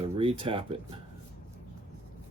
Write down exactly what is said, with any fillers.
Re-tap it.